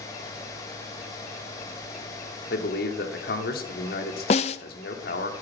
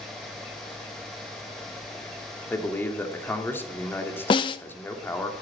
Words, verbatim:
They believe that the Congress of the United States has no power